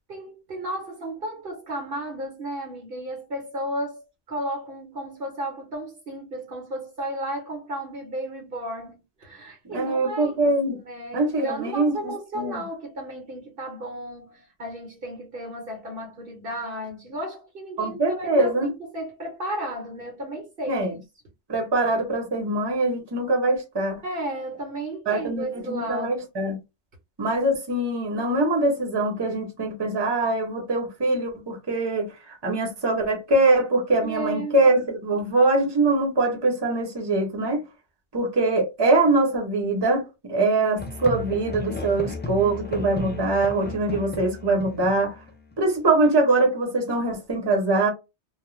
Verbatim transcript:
Tem, tem, nossa, são tantas camadas, né, amiga? E as pessoas colocam como se fosse algo tão simples, como se fosse só ir lá e comprar um bebê reborn. E não É, é porque isso, né? Tirando o nosso antigamente, assim, emocional, que também tem que estar bom, a gente tem que ter uma certa maturidade. Lógico que com ninguém nunca vai estar certeza, cem por cento preparado, né? Eu também sei é, disso. preparado para ser mãe, a gente nunca vai estar. É, eu também Pai entendo também a esse gente nunca vai lado. estar. Mas, assim, não é uma decisão que a gente tem que pensar, ah, eu vou ter um filho porque a minha sogra quer, porque a minha mãe É, quer, ser vovó. A gente não, não pode pensar nesse jeito, né? Porque é a nossa vida, é a sua vida, do seu esposo que vai mudar, a rotina de vocês que vai mudar, principalmente agora que vocês estão recém-casados.